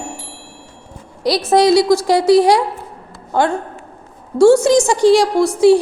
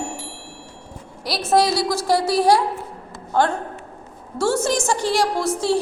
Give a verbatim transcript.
एक सहेली कुछ कहती है और दूसरी सखी ये पूछती है